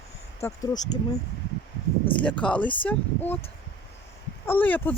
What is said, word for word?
Так трошки ми злякалися. От. Але я